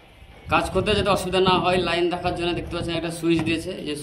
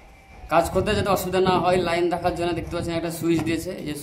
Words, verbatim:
কাজ করতে যাতে অসুবিধা না হয় লাইন দেখার জন্য দেখতে পাচ্ছেন একটা সুইচ দিয়েছে।